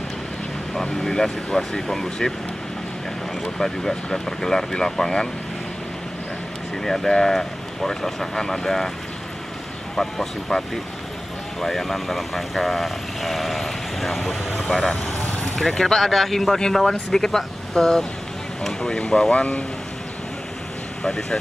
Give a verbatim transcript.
Alhamdulillah situasi kondusif, ya, anggota juga sudah tergelar di lapangan. Ya, di sini ada Polres Asahan, ada empat pos simpati pelayanan dalam rangka uh, menyambut Lebaran. Kira-kira Pak ada himbauan-himbauan sedikit Pak ke untuk himbauan tadi saya